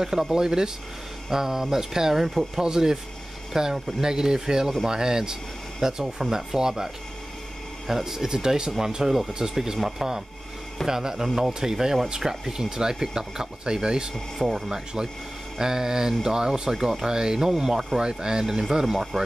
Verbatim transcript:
I believe it is. Um, that's power input positive, power input negative. Here, look at my hands. That's all from that flyback, and it's it's a decent one too. Look, it's as big as my palm. Found that in an old T V. I went scrap picking today. Picked up a couple of T Vs, four of them actually. And I also got a normal microwave and an inverter microwave.